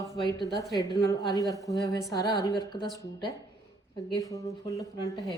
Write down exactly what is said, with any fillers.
Off white ਦਾ thread ਨਾਲ ਆਰੀ work ਹੋਇਆ ਹੋਇਆ ਸਾਰਾ ਆਰੀ ਵਰਕ ਦਾ ਸੂਟ ਹੈ। ਅੱਗੇ ਫੁੱਲ ਫਰੰਟ ਹੈ